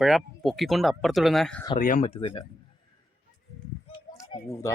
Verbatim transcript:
എപ്പോഴാണ് പൊക്കിക്കൊണ്ട് അപ്പുറത്തിടുന്ന അറിയാൻ പറ്റത്തില്ല.